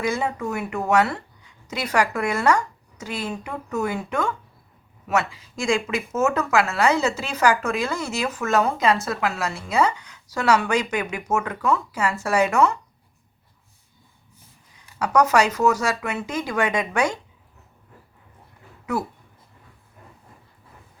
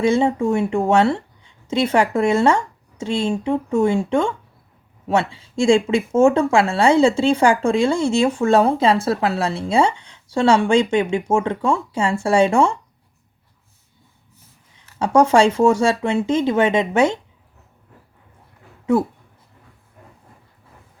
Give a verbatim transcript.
factorial na two into one, three factorial na three into two into one. இதை இப்படி போட்டும் பண்ணலாம், இல்லை three factorial இதையும் ஃபுல்லாகவும் கேன்சல் பண்ணலாம் நீங்கள். ஸோ நம்ம இப்போ இப்படி போட்டிருக்கோம், கேன்சல் ஆகிடும். அப்போ five fours are twenty divided by two.